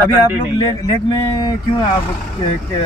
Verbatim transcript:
अभी आप लोग लेक ले में क्यों आप